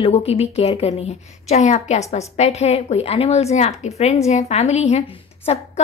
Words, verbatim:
लोगों की भी केयर करनी है, चाहे आपके आसपास पेट है, कोई एनिमल्स हैं, आपके फ्रेंड्स हैं, फैमिली हैं, सबका